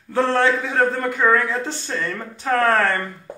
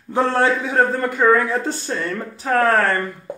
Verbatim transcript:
The likelihood of them occurring at the same time.